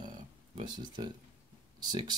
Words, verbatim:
uh, versus the six.